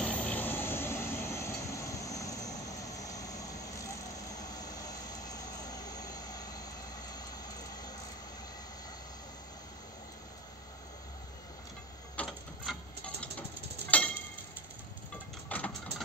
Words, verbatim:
(no speech)